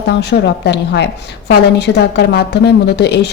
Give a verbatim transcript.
শতাংশ রপ্তানি হয়। ফলে নিষেধাজ্ঞার মাধ্যমে মূলত এই